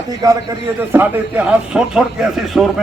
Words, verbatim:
ਦੀ ਗੱਲ ਕਰੀਏ ਜੋ ਸਾਡੇ ਇਤਿਹਾਸ ਸੁਣ ਸੁਣ ਕੇ ਅਸੀਂ ਸੂਰਮੇ